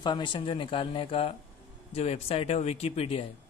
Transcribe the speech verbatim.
Information जो निकालने का जो वेबसाइट है वो विकीपीडिया है।